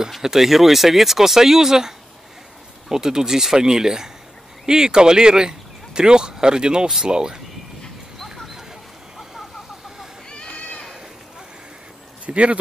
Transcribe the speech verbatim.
Это герои Советского Союза. Вот идут здесь фамилия. И кавалеры трех орденов славы. Теперь